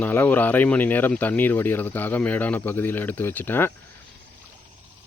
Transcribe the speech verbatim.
அதனால் ஒரு அரை மணி நேரம் தண்ணீர் வடிகிறதுக்காக மேடான பகுதியில் எடுத்து வச்சுட்டேன்.